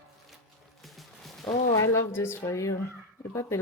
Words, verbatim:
Oh, I love this for you. You got a